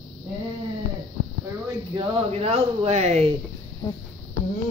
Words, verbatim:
Eh, where do we go? Get out of the way.